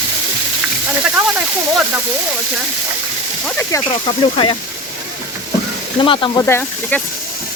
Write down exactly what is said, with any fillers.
А не така вона й холодна, боже. Ось як я трохи блюхає. Нема там води. Якесь